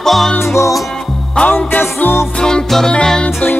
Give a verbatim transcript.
polvo, aunque sufro un tormento